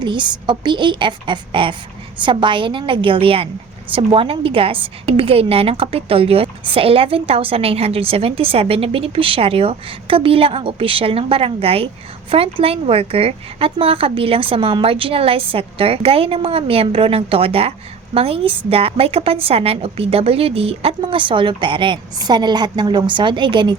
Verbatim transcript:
Police o P A F F F sa bayan ng Nagilian. Sa buwan ng bigas, ibigay na ng Kapitolyo sa eleven thousand nine hundred seventy-seven na benepisyaryo kabilang ang opisyal ng barangay, frontline worker at mga kabilang sa mga marginalized sector gaya ng mga miyembro ng TODA, mangingisda, may kapansanan o P W D at mga solo parent. Sana lahat ng lungsod ay ganito